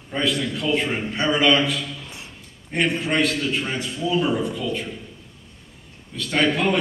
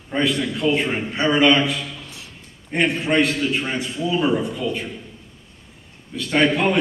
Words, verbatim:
Christ and Culture and Paradox, and Christ the Transformer of Culture. This typology